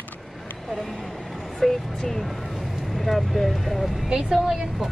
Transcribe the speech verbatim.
Parang safety. Grabe, grabe. Okay, so ngayon po,